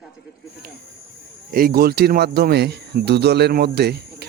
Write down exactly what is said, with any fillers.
এই গোলটির মাধ্যমে দু দলের মধ্যে